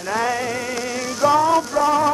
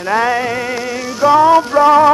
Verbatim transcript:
And I ain't gonna blow